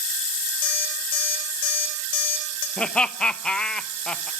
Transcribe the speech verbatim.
Ha ha ha ha!